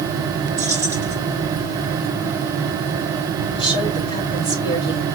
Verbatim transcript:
Show the couple spear here.